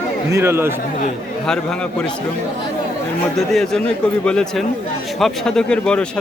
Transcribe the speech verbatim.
নিরলসভাবে হাড় ভাঙা পরিশ্রম এর মধ্য দিয়ে, এজন্যই কবি বলেছেন সব সাধকের বড়